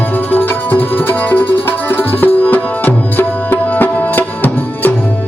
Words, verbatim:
(no speech)